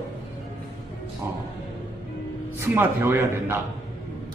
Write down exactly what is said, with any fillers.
어, 승화되어야 된다.